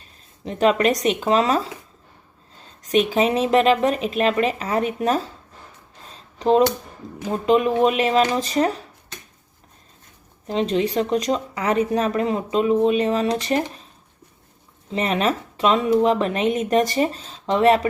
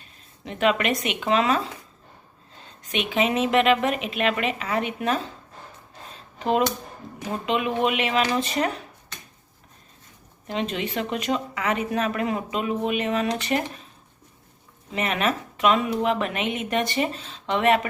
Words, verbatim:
ને તો આપણે શેકવામાં શેકાય નહીં બરાબર, એટલે આપણે આ રીતના થોડો મોટો લુવો લેવાનો છે. તમે જોઈ શકો છો આ રીતના આપણે મોટો લુવો લેવાનો છે. મેં આના ત્રણ લુવા બનાવી લીધા છે. હવે આપણે